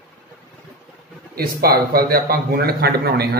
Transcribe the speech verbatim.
इस भागफल के आपां गुणनखंड बनाने हैं।